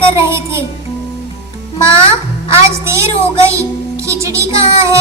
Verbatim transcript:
कर रहे थे। माँ, आज देर हो गई, खिचड़ी कहाँ है?